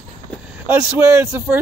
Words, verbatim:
I swear it's the first